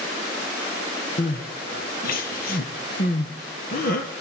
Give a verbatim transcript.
(no speech)